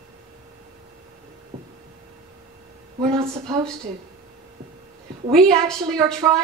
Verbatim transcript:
We're not supposed to. We actually are trying